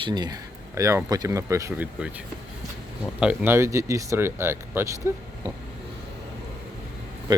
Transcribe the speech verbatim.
чи ні. А я вам потім напишу відповідь. О, навіть є Easter egg, бачите? О.